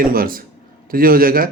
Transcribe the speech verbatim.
inverse, तो ये हो जाएगा